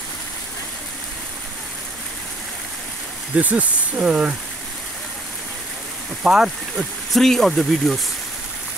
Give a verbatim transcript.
This is uh, part three of the videos.